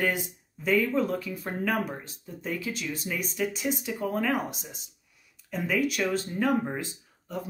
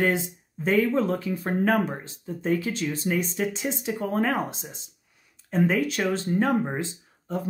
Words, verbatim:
is, they were looking for numbers that they could use in a statistical analysis, and they chose numbers of